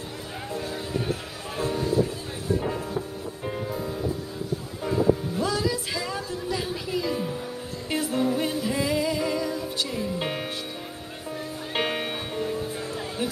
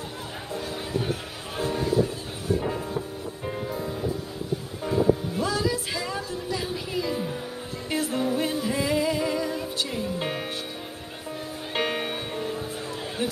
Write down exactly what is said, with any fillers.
What has happened down here is the wind have changed.